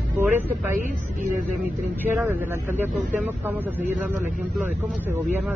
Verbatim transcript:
por este país, y desde mi trinchera, desde la alcaldía Cuauhtémoc, vamos a seguir dando el ejemplo de cómo se gobierna